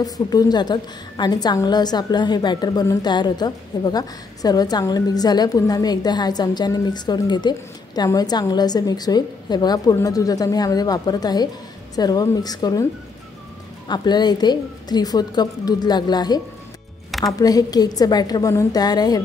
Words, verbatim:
फुटून जातात आणि चांगलं असं आपलं हे बॅटर बनवून तयार होतं। हे बघा सर्व चांगलं मिक्स झालं। पुन्हा मी एकदा ह्या चमच्याने मिक्स करून घेते, त्यामुळे चांगलं असं मिक्स होईल। हे बघा पूर्ण दूध आता मी ह्यामध्ये वापरत आहे। सर्व मिक्स करून आपल्याला इथे थ्री फोर्थ कप दूध लागलं आहे। आपलं हे केकचं बॅटर बनवून तयार आहे।